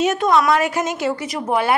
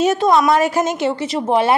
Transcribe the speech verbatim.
যেহেতু আমার এখানে কেউ কিছু বলার